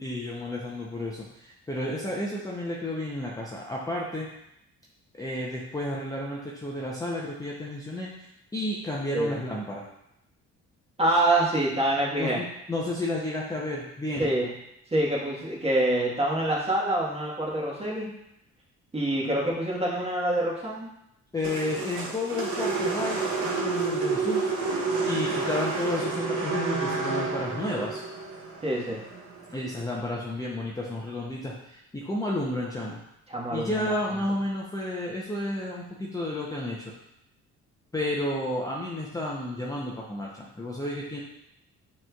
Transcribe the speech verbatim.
Y yo molestando por eso. Pero esa, eso también le quedó bien en la casa. Aparte, eh, después arreglaron el techo de la sala, creo que ya te mencioné, y cambiaron las Sí. lámparas. Ah, sí, estaba en el No, primero. no sé si las llegaste a ver bien. Sí, sí, que, pus- que está una en la sala, una en el cuarto de Roseli. Y creo que pusieron también una en la de Roxanne. Eh, en todos los cuartos hay un Jesús y quitaron todos esos sesenta por ciento y pusieron lámparas nuevas. Sí, sí. Esas lámparas son bien bonitas, son redonditas. ¿Y cómo alumbran, chamo? Chamo, Y ya alumbran más o bastante. menos fue, eso es un poquito de lo que han hecho. Pero a mí me están llamando para comer, chamo. Y vos sabés que aquí